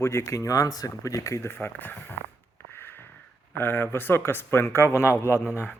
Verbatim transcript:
будь-який нюансик, будь-який дефект. Висока спинка, вона обладнана